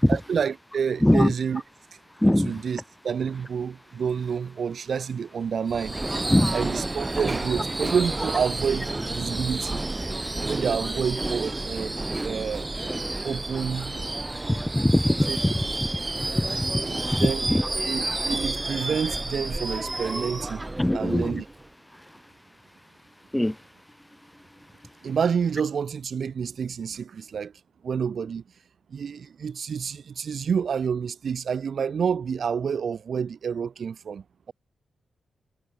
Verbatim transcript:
I feel like uh, there is a risk to this that many people don't know, or should I say, they undermine, like the stunted growth, because when people avoid visibility, when they avoid o- uh, uh, open faces, then it, it, it prevents them from experimenting and learning. Hmm. Imagine you just wanting to make mistakes in secret, like when nobody, you, it's, it's it is you and your mistakes, and you might not be aware of where the error came from.